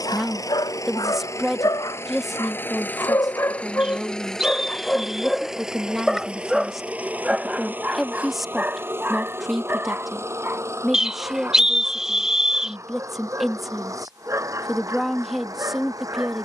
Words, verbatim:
Now there was a spread of glistening corn frost upon the lowlands and the little open lands in the forest, and upon every spot not tree protected, made in sheer audacity and blitz and insolence, for the brown head soon appeared